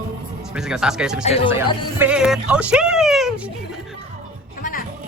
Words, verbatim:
Si Princess gonna task kayo si Miss Kelsey sa iyang fit. Oh, sheesh!